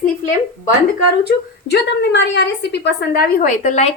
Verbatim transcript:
ની ફ્લેમ બંધ કરું છું. જો તમને મારી આ રેસીપી પસંદ આવી હોય તો લાઈક